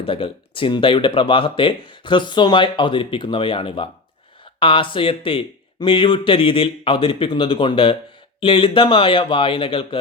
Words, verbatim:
കവിതകൾ ചിന്തയുടെ പ്രവാഹത്തെ ഹ്രസ്വമായി അവതരിപ്പിക്കുന്നവയാണിവ. ആശയത്തെ മിഴിവുറ്റ രീതിയിൽ അവതരിപ്പിക്കുന്നത് കൊണ്ട് ലളിതമായ വായനകൾക്ക്